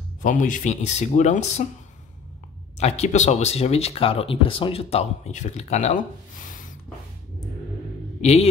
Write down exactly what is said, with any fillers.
Vamos vir em segurança. Aqui, pessoal, você já vê de cara, ó, impressão digital. A gente vai clicar nela. E aí